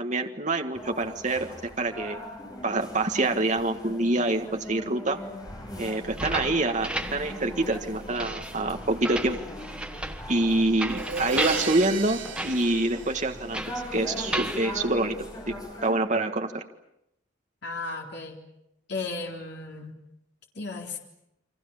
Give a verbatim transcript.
también no hay mucho para hacer, es para que para pasear, digamos, un día y después seguir ruta, eh, pero están ahí, a, están ahí cerquita encima, están a, a poquito tiempo. Y ahí vas subiendo y después llegas a Nantes, que es súper bonito, sí, está bueno para conocer. Ah, ok. Em, ¿qué te iba a decir?